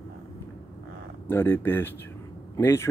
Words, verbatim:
Now the best. Make sure